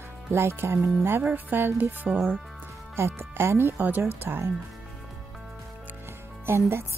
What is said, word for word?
like I never felt before at any other time. And that's